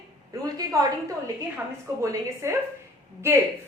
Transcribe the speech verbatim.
Rule के according तो, लेकिन हम इसको बोलेंगे सिर्फ गिव।